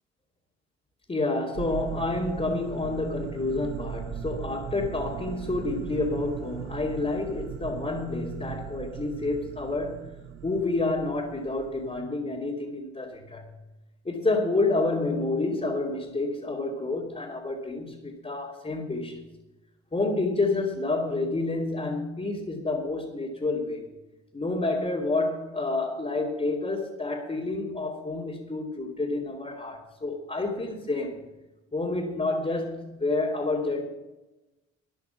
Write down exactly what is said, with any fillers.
Yeah, so I'm coming on the conclusion part. So after talking so deeply about home, I realize it's the one place that quietly shapes our who we are not without demanding anything in the return. It's a hold our memories, our mistakes, our growth, and our dreams with the same patience. Home teaches us love, resilience, and peace is the most natural way. No matter what uh, life takes us, that feeling of home is too rooted in our hearts. So I feel same. Home is not just where our gen-